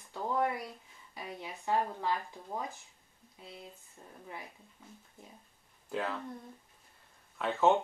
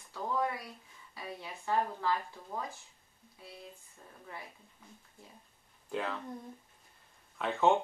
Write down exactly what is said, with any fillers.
story. Uh, yes, I would like to watch. It's uh, great, I think. Yeah. Yeah. Mm-hmm. I hope